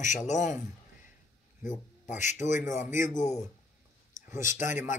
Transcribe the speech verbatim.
Shalom, meu pastor e meu amigo Rostani